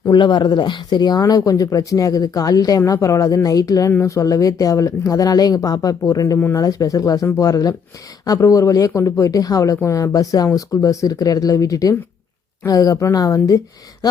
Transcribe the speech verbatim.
உள்ளே வரதில்ல. சரியான கொஞ்சம் பிரச்சனையாகுது. காலையில் டைம்னா பரவாயில்ல, அது நைட்டில் இன்னும் சொல்லவே தேவையில்லை. அதனாலே எங்கள் பாப்பா இப்போ ஒரு ரெண்டு மூணு நாளாக ஸ்பெஷல் கிளாஸும் போகிறதில்ல. அப்புறம் ஒரு வழியாக கொண்டு போயிட்டு அவளை பஸ்ஸு அவங்க ஸ்கூல் பஸ் இருக்கிற இடத்துல விட்டுட்டு அதுக்கப்புறம் நான் வந்து